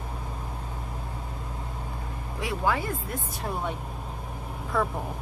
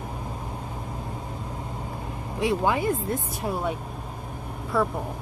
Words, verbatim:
Wait, why is this toe like purple?